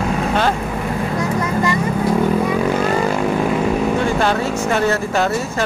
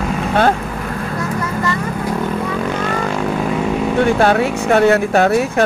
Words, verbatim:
Hah? Pelan-pelan banget. Itu ditarik, sekalian ditarik.